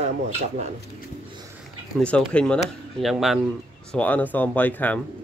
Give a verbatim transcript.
mua chập lại này sau khi mà đó yang bàn xóa nó xòm bay khám